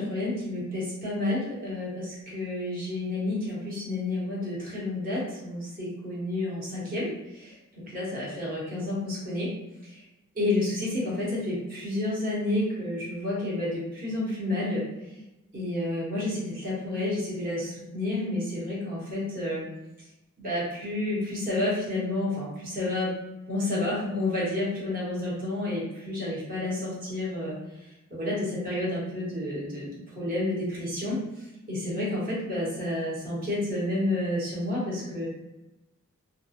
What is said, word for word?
Coréennes qui me plaisent pas mal, heu, parce que j'ai une amie qui est en plus une amie à moi de très longue date. On s'est connues en cinquième, donc là, ça va faire, heu, quinze ans qu'on se connaît et le souci, c'est qu'en fait, ça fait plusieurs années que je vois qu'elle va de plus en plus mal et heu, moi, j'essaie d'être là pour elle, j'essaie de la soutenir, mais c'est vrai qu'en fait, heu, bah, plus plus ça va finalement, enfin, plus ça va, moins ça va, on va dire. Plus on avance dans le temps et plus j'arrive pas à la sortir, heu, bah, voilà, de cette période un peu de de de problèmes, de dépression et c'est vrai qu'en fait, bah, ça ça empiète même, heu, sur moi parce que